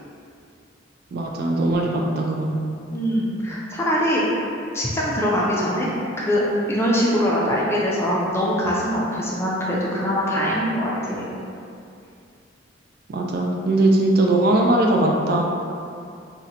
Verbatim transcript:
맞아. 너 말이 맞다, 그건. 음, 차라리 직장 들어가기 전에 그, 이런 식으로라도 알게 돼서 너무 가슴은 아프지만 그래도 그나마 다행인 것 같아. 맞아. 근데 진짜 너 하는 말이 더 맞다.